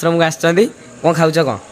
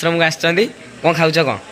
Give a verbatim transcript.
आश्रम को आसछन्ती कोन खाउछ कोन